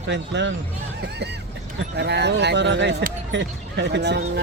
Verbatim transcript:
Friend lang. Para, oh, para kahit, kahit,